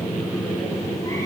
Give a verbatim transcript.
(no speech)